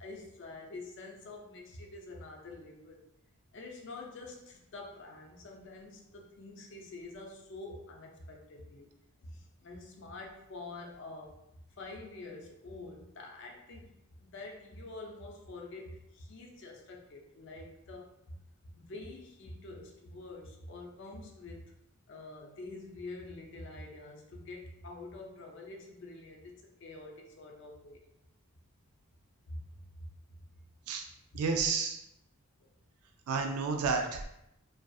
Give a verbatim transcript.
I swear, his sense of mischief is another level. And it's not just the prank, sometimes the things he says are so unexpectedly and smart for uh, five years old that the, that you almost forget he's just a kid. Like the way he twists words or comes with uh, these weird little ideas to get out of trouble. It's brilliant. It's a chaotic sort of way. Yes, I know that.